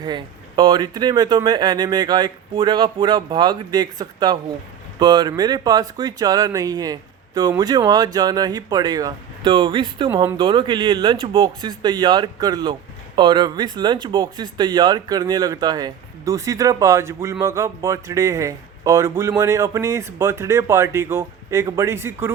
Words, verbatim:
है और इतने में तो मैं एनिमे का एक पूरा का पूरा भाग देख सकता हूँ, पर मेरे पास कोई चारा नहीं है तो मुझे वहाँ जाना ही पड़ेगा। तो विश तुम हम दोनों के लिए लंच बॉक्सेस तैयार कर लो। और अब विश लंच बॉक्सेस तैयार करने लगता है। दूसरी तरफ आज बुल्मा का बर्थडे है और बुल्मा ने अपनी इस बर्थडे पार्टी को एक बड़ी सी